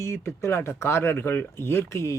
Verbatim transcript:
பித்தலாட்டக்காரர்கள் இயற்கையை